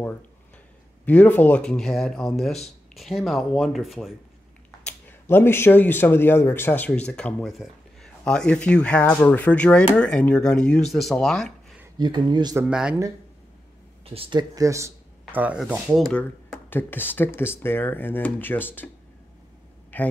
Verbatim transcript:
Beautiful looking head on this. Came out wonderfully. Let me show you some of the other accessories that come with it. Uh, if you have a refrigerator and you're going to use this a lot, you can use the magnet to stick this, uh, the holder, to, to stick this there and then just